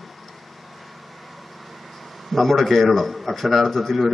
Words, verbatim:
നമ്മുടെ കേരളം അക്ഷരാർത്ഥത്തിൽ ഒരു